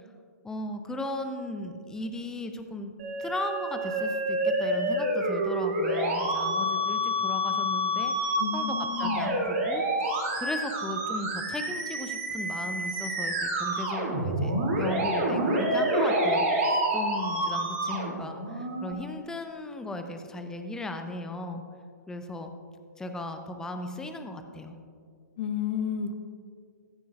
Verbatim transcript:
어 그런 일이 쪼끔 '트라우마가 됐을 수도 있겠다.' 이런 생각도 들더라고요. 이제 아버지도 일찍 돌아가셨는데 형도 갑자기 아프고 그래서 그걸 좀 더 책임지고 싶은 마음이 있어서 이제 경제적으로 이제 병원비를 내고 이렇게 한 것 같아요. 좀 이제 남자 친구가 그런 힘든 거에 대해서 잘 얘기를 안 해요. 그래서 제가 더 마음이 쓰이는 것 같아요. 음.